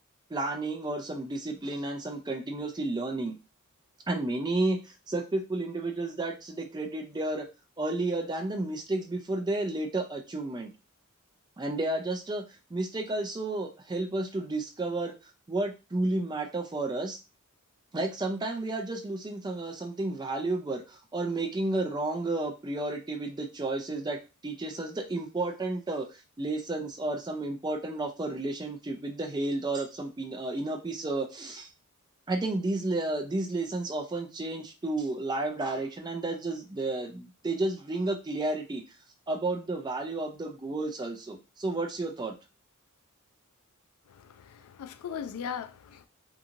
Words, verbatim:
planning or some discipline and some continuously learning. And many successful individuals that they credit their earlier than the mistakes before their later achievement. And they are just a mistake also help us to discover what truly matter for us. Like sometimes we are just losing some, uh, something valuable or making a wrong uh, priority with the choices that teaches us the important uh, lessons or some important of a relationship with the health or of some pin- uh, inner peace. uh, I think these le- these lessons often change to life direction, and that's just the, they just bring a clarity about the value of the goals also. So what's your thought? Of course, yeah.